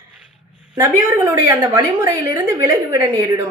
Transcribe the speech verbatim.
நபி அவர்களுடைய அந்த வழிமுறையிலிருந்து விலகிவிட நேரிடும்.